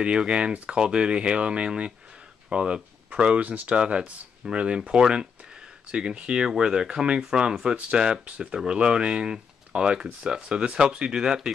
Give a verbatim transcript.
video games, Call of Duty, Halo mainly, for all the pros and stuff. That's really important. So you can hear where they're coming from, footsteps, if they're reloading, all that good stuff. So this helps you do that.